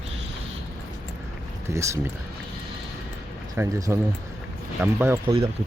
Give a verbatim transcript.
되겠습니다. 자, 이제 저는 남바역 거의 다